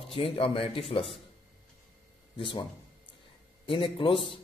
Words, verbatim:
change a magnetic flux, this one, in a closed